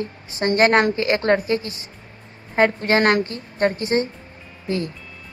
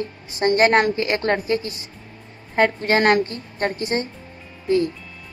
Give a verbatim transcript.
संजय नाम के एक लड़के की हेड पूजा नाम की लड़की से हुई।